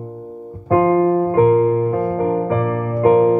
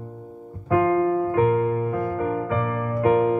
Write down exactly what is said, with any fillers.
(no speech)